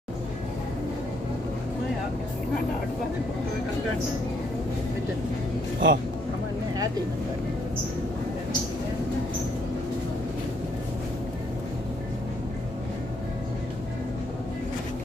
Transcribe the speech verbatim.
Ah.